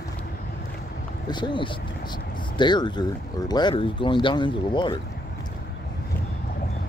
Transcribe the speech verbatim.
They're saying it's stairs or, or ladders going down into the water.